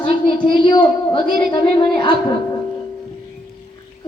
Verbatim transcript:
પ્લાસ્ટિકની થેલીઓ વગેરે તમે મને આપો.